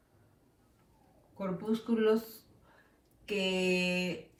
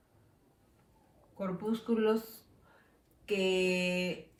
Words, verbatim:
corpúsculos que